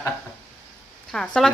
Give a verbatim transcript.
ค่ะสำหรับ